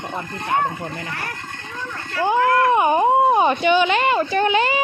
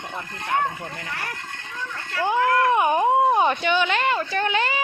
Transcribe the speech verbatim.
อ้อนพี่สาวตรงคนด้วยนะคะโอ้เจอแล้วเจอแล้ว